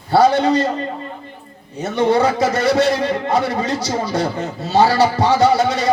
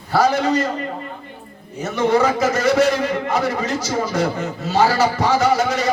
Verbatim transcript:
hallelujah എന്ന് ഉറക്ക ദൈവമേ അവൻ വിളിച്ചുകൊണ്ട് മരണ പാതാളങ്ങളെ